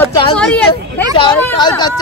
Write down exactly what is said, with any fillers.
चार साल का